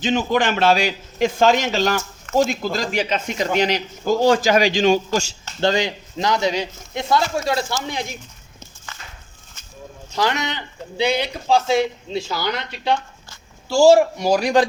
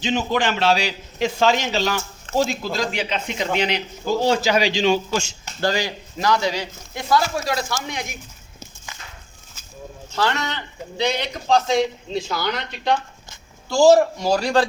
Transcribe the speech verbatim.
ਜਿਹਨੂੰ ਕੋੜਾ ਬਣਾਵੇ। ਇਹ ਸਾਰੀਆਂ ਗੱਲਾਂ ਉਹਦੀ ਕੁਦਰਤ ਦੀ ਅਕਾਸੀ ਕਰਦੀਆਂ ਨੇ। ਉਹ ਉਹ ਚਾਹਵੇ ਜਿਹਨੂੰ ਕੁਛ ਦੇਵੇ ਨਾ ਦੇਵੇ। ਇਹ ਸਾਰਾ ਕੁਝ ਤੁਹਾਡੇ ਸਾਹਮਣੇ ਹੈ ਜੀ। ਥਣ ਦੇ ਇੱਕ ਪਾਸੇ ਨਿਸ਼ਾਨ ਆ ਚਿੱਟਾ, ਤੋਰ ਮੋਰਨੀ ਵਰਗੀ।